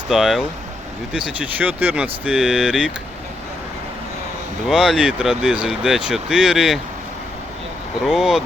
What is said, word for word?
Style, дві тисячі чотирнадцятий рік, два літра дизель Д чотири, Pro